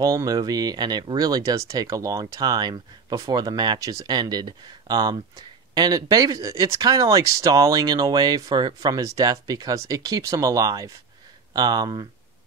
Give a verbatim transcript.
whole movie, and it really does take a long time before the match is ended. Um, and it, it's kind of like stalling in a way for from his death, because it keeps him alive. Um,